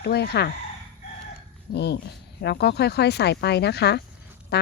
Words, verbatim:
ด้วยค่ะนี่เราก็ค่อยๆใส่ไปนะคะ